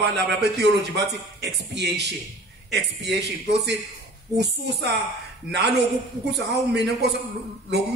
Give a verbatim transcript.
la Bible theology bathi expiation expiation because ususa nalo ukuthi hawu mina Nkosi